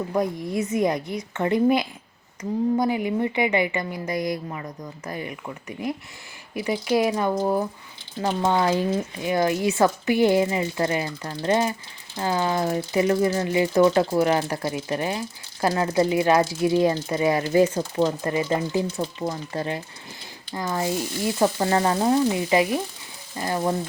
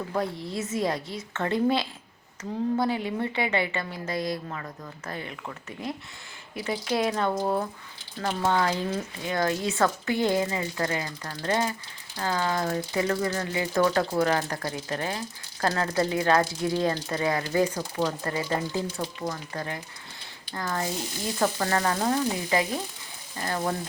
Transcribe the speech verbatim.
ತುಂಬ ಈಸಿಯಾಗಿ ಕಡಿಮೆ ತುಂಬಾ ಲಿಮಿಟೆಡ್ ಐಟಮಿಂದ ಹೇಗೆ ಮಾಡೋದು ಅಂತ ಹೇಳ್ಕೊಡ್ತೀನಿ. ಇದಕ್ಕೆ ನಾವು ನಮ್ಮ ಹಿಂಗ್ ಈ ಸೊಪ್ಪಿಗೆ ಏನು ಹೇಳ್ತಾರೆ ಅಂತಂದರೆ ತೆಲುಗಿನಲ್ಲಿ ತೋಟಕೂರ ಅಂತ ಕರೀತಾರೆ, ಕನ್ನಡದಲ್ಲಿ ರಾಜಗಿರಿ ಅಂತಾರೆ, ಅರಿವೆ ಸೊಪ್ಪು ಅಂತಾರೆ, ದಂಟಿನ ಸೊಪ್ಪು ಅಂತಾರೆ. ಈ ಸೊಪ್ಪನ್ನು ನಾನು ನೀಟಾಗಿ ಒಂದು